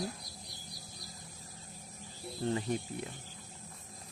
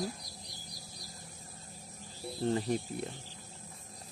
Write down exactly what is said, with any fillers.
नहीं पिया।